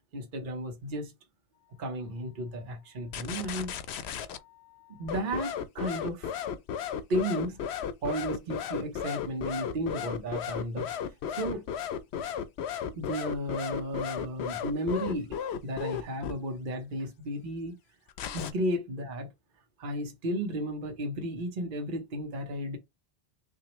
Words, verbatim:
Instagram was just coming into the action time, and that kind of things always gives you excitement when you think about that. And uh, so the memory that I have about that day is very great, that I still remember every each and everything that I did